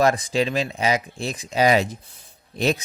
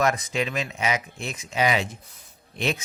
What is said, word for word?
আর statement এক x as x